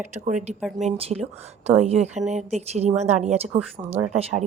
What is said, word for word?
একটা করে ডিপার্টমেন্ট ছিল। তো এই যে এখানে দেখছি রিমা দাঁড়িয়ে আছে, খুব সুন্দর একটা শাড়ি